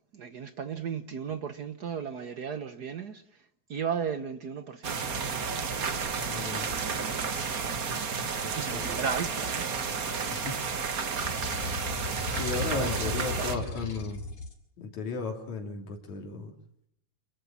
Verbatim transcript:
Aquí en España es veintiuno por ciento la mayoría de los bienes, I V A del veintiuno por ciento. Y se lo tendrá visto. Y ahora en teoría está bajando, en teoría bajan los impuestos de los